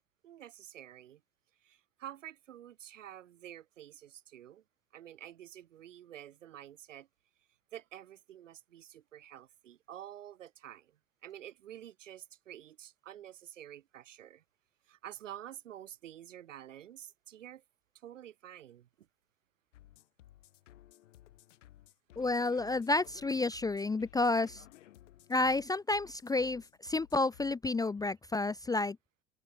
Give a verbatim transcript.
Necessary. Comfort foods have their places too. I mean, I disagree with the mindset that everything must be super healthy all the time. I mean, it really just creates unnecessary pressure. As long as most days are balanced, you're totally fine. Well, uh, that's reassuring because I sometimes crave simple Filipino breakfast like